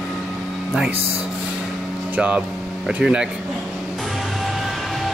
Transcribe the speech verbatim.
Nice. Good job. Right to your neck.